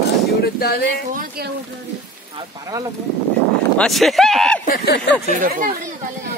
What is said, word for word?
பரவாயில்ல